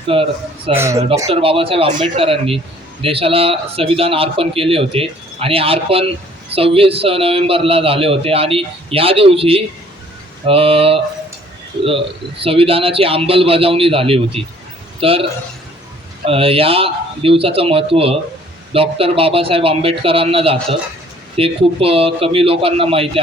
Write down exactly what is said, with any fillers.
तर डॉक्टर बाबासाहेब आंबेडकरांनी देशाला संविधान अर्पण केले होते आणि अर्पण सव्वीस नोव्हेंबरला झाले होते आणि या दिवशी संविधानाची अंमलबजावणी झाली होती. तर या दिवसाचं महत्त्व डॉक्टर बाबासाहेब आंबेडकरांना जातं, ते खूप कमी लोकांना माहिती आहे.